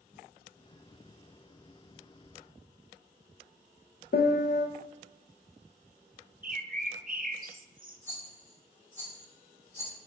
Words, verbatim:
(no speech)